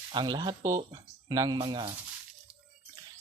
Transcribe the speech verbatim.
ang lahat po ng mga